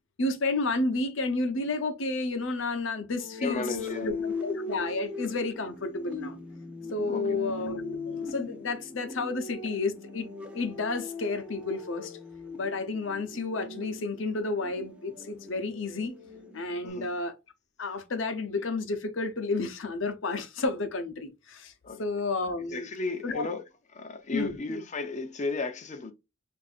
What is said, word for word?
You spend one week and you'll be like, okay, you know, nah, nah, this You can feels, manage, yeah. yeah, yeah, it is very comfortable now. Okay. So, uh, so th- that's that's how the city is. It it does scare people first, but I think once you actually sink into the vibe, it's it's very easy, and Mhm. uh, after that, it becomes difficult to live in other parts of the country. Okay. So, It's um, actually, so you that, know, uh, you hmm. you'll find it's very accessible.